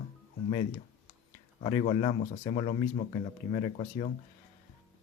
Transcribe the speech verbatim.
un medio. Ahora igualamos, hacemos lo mismo que en la primera ecuación.